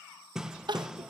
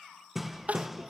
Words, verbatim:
(no speech)